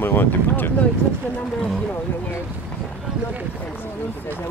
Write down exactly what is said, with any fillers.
Мы его отпустим.